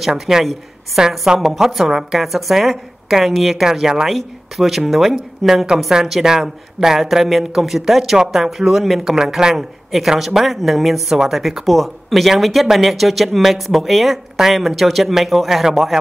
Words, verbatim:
chạm ngày xạ xong bóng hót xong làm ca sắc xá ca nghe ca giả lấy thưa chùm núi nâng cầm san chia đàm đã trời miền computer cho tam luôn miền cầm lăng khăn ekran cho bác nâng miền sửa tại phía bùa mà giang với tiết bài nè cho chất MacBook Air tay mình cho chất macOS robot